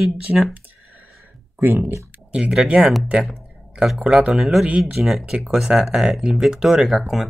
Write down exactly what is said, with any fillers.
origine. Quindi il gradiente calcolato nell'origine, che cos'è? È il vettore che ha come